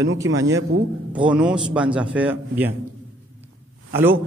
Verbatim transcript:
Nous qui manière pour prononcer bonnes affaires bien. Alors